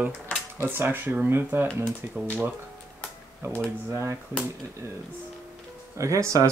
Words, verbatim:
So let's actually remove that and then take a look at what exactly it is. Okay, so as